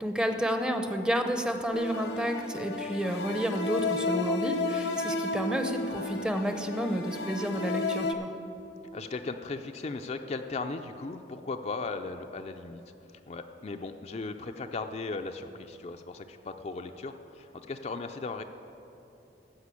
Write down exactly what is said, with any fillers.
Donc alterner entre garder certains livres intacts et puis euh, relire d'autres selon l'envie, c'est ce qui permet aussi de profiter un maximum de ce plaisir de la lecture, tu vois. Ah, je suis quelqu'un de très fixé, mais c'est vrai qu'alterner, du coup, pourquoi pas, à la, à la limite. Ouais, mais bon, je préfère garder euh, la surprise, tu vois, c'est pour ça que je suis pas trop relecture. En tout cas, je te remercie d'avoir